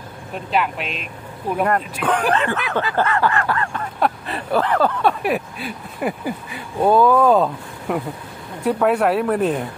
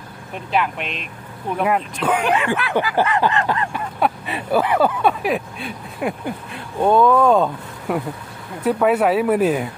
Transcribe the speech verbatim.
เพิ่นจ้างไปกูงานโอ้สิไปใส่มือนี่